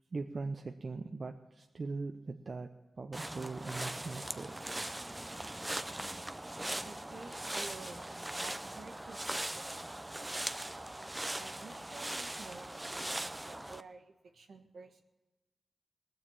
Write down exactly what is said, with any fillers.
different setting, but still with that powerful emotional core. I think uh, that connection feels special. My mystery is more like a literary fiction person.